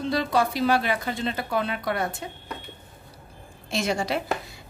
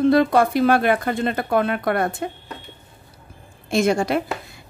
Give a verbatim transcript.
সুন্দর কফি মাগ রাখার জন্য একটা কর্নার করা আছে এই জায়গাটায়।